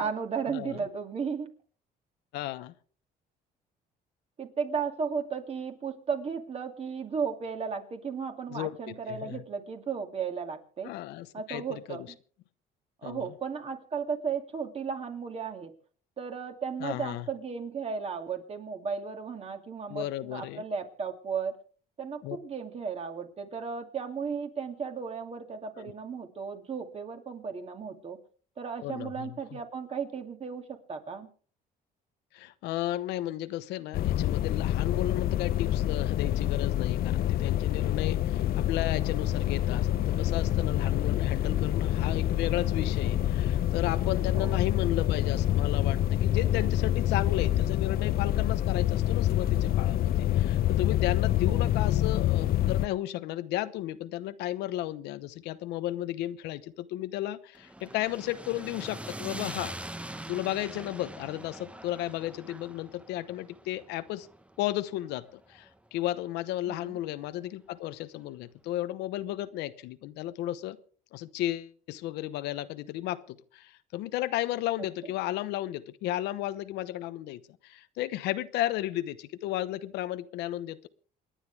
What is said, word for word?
छान उदाहरण हां. दिलं तुम्ही. हां. कित्येकदा असं होतं, की पुस्तक घेतलं, की झोप यायला लागते किंवा आपण झोप वाचन येते. करायला हां. घेतलं, की झोप यायला लागते, हां, असं असं काहीतरी करू होतं. शकतो. हो, हां. पण आजकाल कसं आहे छोटी लहान मुले आहेत, तर अ, त्यांना हां, जास्त हां. गेम खेळायला आवडते. मोबाईलवर म्हणा किंवा मग बरोबर आहे. आपलं लॅपटॉपवर त्यांना हो. खूप गेम खेळायला आवडते. तर अ, त्यामुळेही त्यांच्या डोळ्यांवर त्याचा हं. परिणाम होतो, झोपेवर पण परिणाम होतो. तर हो अशा ना. हो मुलांसाठी ना. आपण काही टिप्स देऊ शकता का? अ, नाही म्हणजे कसं आहे ना, याच्यामध्ये लहान मुलांना तर काही टिप्स अ, द्यायची गरज नाही. कारण ते त्यांचे निर्णय आपल्या ह्याच्यानुसार घेत असतात. तर कसं असतं ना, लहान मुलांना हँडल करणं हा एक वेगळाच विषय आहे. तर आपण त्यांना हो. नाही म्हणलं पाहिजे असं मला वाटतं, की जे त्यांच्यासाठी चांगलं आहे, त्याचा निर्णय पालकांनाच करायचा असतो ना सुरुवातीच्या काळामध्ये. तर तुम्ही त्यांना देऊ हो. नका असं अ, तर नाही होऊ शकणार आहे. द्या तुम्ही, पण त्यांना टायमर लावून द्या. जसं की आता मोबाईलमध्ये गेम खेळायचे, तर तुम्ही त्याला एक टायमर सेट करून देऊ शकता, की बाबा हां, तुला बघायचं ना बघ, अर्ध्या तासात तुला काय बघायचं ते बघ. नंतर ते ऑटोमॅटिक ते ॲपच पॉजच होऊन जातं. किंवा आता माझा लहान हं. मुलगा आहे, माझा देखील पाच वर्षाचा मुलगा आहे. तर तो एवढा मोबाईल बघत नाही ॲक्चुअली, पण त्याला थोडंसं असं चेस वगैरे बघायला कधीतरी मागतो तो. तर मी त्याला टायमर लावून देतो अच्छा. किंवा अलार्म लावून देतो, की अलार्म वाजला की माझ्याकडे आणून द्यायचा. तर एक हॅबिट तयार झालेली त्याची, की तो वाजला की प्रामाणिकपणे आणून देतो.